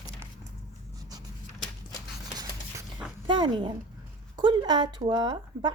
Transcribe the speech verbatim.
ثانيا كل آت و بعد